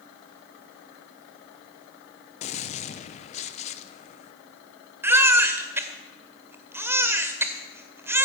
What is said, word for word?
(no speech)